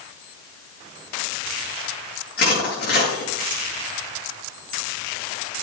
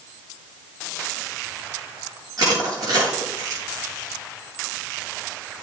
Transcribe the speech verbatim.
(no speech)